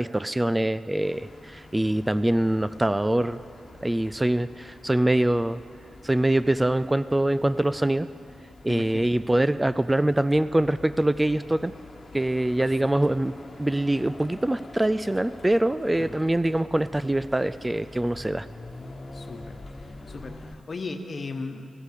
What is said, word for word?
distorsiones eh, y también octavador. Ahí soy, soy, medio, soy medio pesado en cuanto, en cuanto a los sonidos. Eh, y poder acoplarme también con respecto a lo que ellos tocan, que ya digamos un poquito más tradicional, pero eh, también digamos con estas libertades que, que uno se da. Súper, súper. Oye, eh,